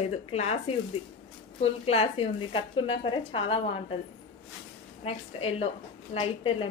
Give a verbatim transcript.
లేదు, క్లాసీ ఉంది, full classy ఉంది, కట్టుకున్నా సరే చాలా బాగుంటుంది. Next yellow, light